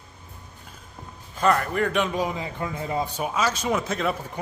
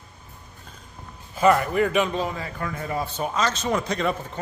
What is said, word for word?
All right, we are done blowing that corn head off. So I actually want to pick it up with the corn